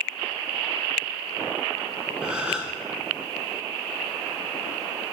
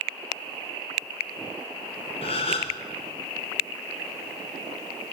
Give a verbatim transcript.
(no speech)